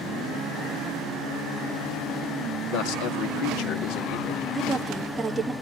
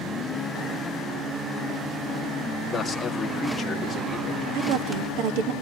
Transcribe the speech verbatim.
Thus, every creature is an evil. I loved you, but I did not.